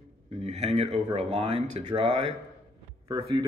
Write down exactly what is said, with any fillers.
Then you hang it over a line to dry for a few days.